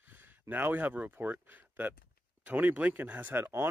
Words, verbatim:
Now we have a report that Tony Blinken has had on